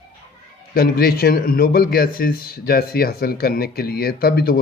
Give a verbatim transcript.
configuration noble gases जैसी हासिल करने के लिए, तभी तो वो